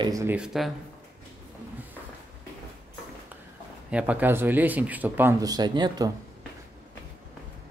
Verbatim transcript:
из лифта. Я показываю лесенки, что пандуса нету.